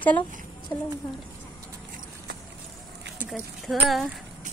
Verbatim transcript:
चलो चलो गधा